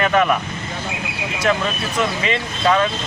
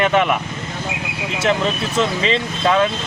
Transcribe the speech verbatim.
आला. तिच्या मृत्यूचं मेन कारण